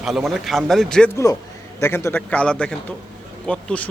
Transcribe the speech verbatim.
ভালো মানের খানদানি ড্রেসগুলো দেখেন তো, এটা কালার দেখেন তো কত